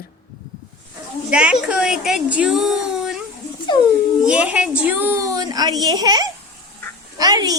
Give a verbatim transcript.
देखो ये जून, ये है जून और ये है अरी।